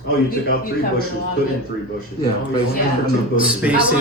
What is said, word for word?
Oh, you took out You- three you covered a bushes, lot of put in it. three bushes. Yeah, Now we only basically have for two two bushes. Spacing